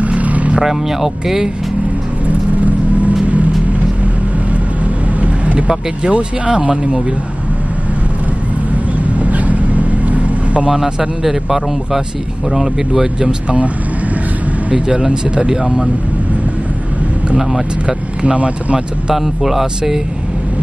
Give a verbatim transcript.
remnya oke. Dipakai jauh sih aman nih mobil. Pemanasan dari Parung Bekasi kurang lebih dua jam setengah. Di jalan sih tadi aman. Kena macet, kena macet-macetan, full A C.